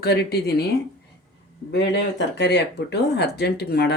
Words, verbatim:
Cooker ಇಟ್ಟಿದ್ದೀನಿ. ಬೇಳೆ ತರಕಾರಿ ಹಾಕ್ಬಿಟ್ಟು ಅರ್ಜೆಂಟಿಗೆ ಮಾಡೋಣ